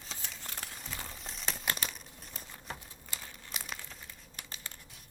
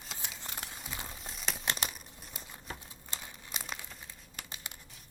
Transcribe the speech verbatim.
(no speech)